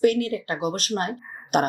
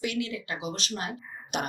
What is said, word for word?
স্পেনের একটা গবেষণায় তারা